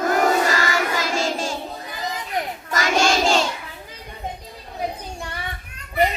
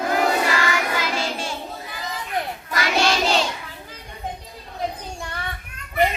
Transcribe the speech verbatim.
பன்னெண்டு